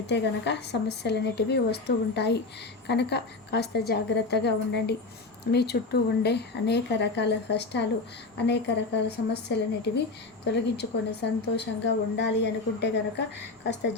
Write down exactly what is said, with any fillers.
అయితే గనక సమస్యలు అనేటివి వస్తూ ఉంటాయి. కనుక కాస్త జాగ్రత్తగా ఉండండి. మీ చుట్టూ ఉండే అనేక రకాల కష్టాలు, అనేక రకాల సమస్యలు అనేటివి తొలగించుకొని సంతోషంగా ఉండాలి అనుకుంటే గనక కాస్త